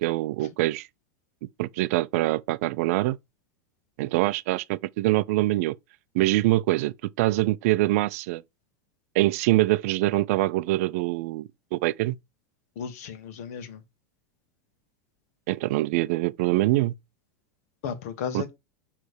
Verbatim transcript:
que é o, o queijo propositado para, para a carbonara, então acho, acho que a partida não há problema nenhum. Mas diz-me uma coisa, tu estás a meter a massa em cima da frigideira onde estava a gordura do, do bacon? Uso sim, usa mesmo. Então não devia de haver problema nenhum. Pá, por acaso é